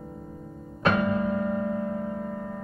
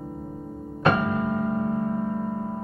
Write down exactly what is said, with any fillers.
(no speech)